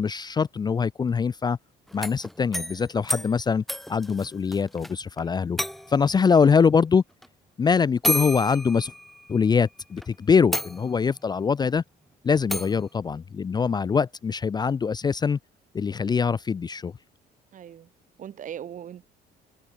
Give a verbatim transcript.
مش شرط إن هو هيكون هينفع مع الناس التانية، بالذات لو حد مثلًا عنده مسؤوليات أو بيصرف على أهله. فالنصيحة اللي هاقولها له برضه ما لم يكون هو عنده مسؤوليات بتجبره إن هو يفضل على الوضع ده، لازم يغيّره طبعًا، لإن هو مع الوقت مش هيبقى عنده أساسًا اللي يخلّيه يعرف يدّي الشغل. أيوه، وأنت أ وأن